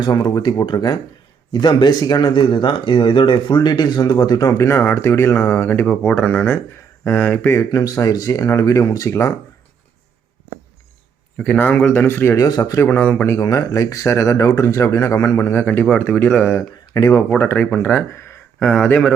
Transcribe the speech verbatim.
சோமரை பற்றி போட்டிருக்கேன். இதுதான் பேசிக்கானது. இது தான் இது இதோடைய ஃபுல் டீட்டெயில்ஸ் வந்து பார்த்துக்கிட்டோம் அப்படின்னா அடுத்த வீடியோவில் நான் கண்டிப்பாக போடுறேன். நான் இப்போ எட்டு நிமிஷம் ஆயிடுச்சு, என்னால் வீடியோ முடிச்சிக்கலாம். ஓகே, நான் உங்கள் தனுஸ்ரீ ஆடியோ. சப்ஸ்கிரைப் பண்ணாதான் பண்ணிக்கோங்க. லைக் ஷேர் ஏதாவது டவுட் இருந்துச்சு அப்படின்னா கமெண்ட் பண்ணுங்கள். கண்டிப்பாக அடுத்த வீடியோவில் கண்டிப்பாக போட ட்ரை பண்ணுறேன். அதே மாதிரி